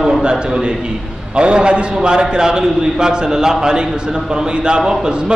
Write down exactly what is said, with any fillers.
ورته چولې کی او یو حدیث مبارک راغلی حضور پاک صلی الله علیه وسلم فرمایي دا وو پزما